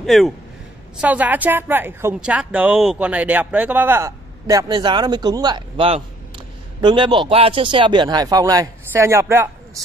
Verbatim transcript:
Êu, sao giá chát vậy? Không chát đâu, con này đẹp đấy các bác ạ. Đẹp này giá nó mới cứng vậy. Vâng, đừng nên bỏ qua chiếc xe biển Hải Phòng này. Xe nhập đấy ạ.